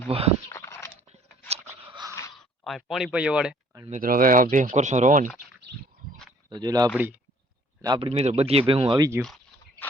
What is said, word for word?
આ પાણી પાઈએ વાળે અને મિત્રો હવે આ ભેં કરશો રવાની તો જોલા આપડી આપડી મિત્રો બધી ભેહું આવી ગયું